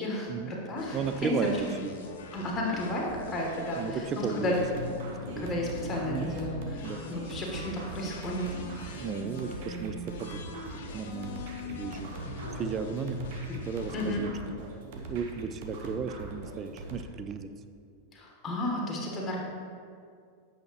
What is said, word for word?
рта. Но она кривая. Она кривая какая-то, да. Ну, ну, когда, когда я специально не делаю. Да. Вот почему, почему так происходит? Ну, вот тоже может совпадать. Нормально. Ближе. Физиогномия, которая рассказывает, что улыбка будет всегда кривая, если она настоящая. Ну, если приглядеться. А, то есть это нормально.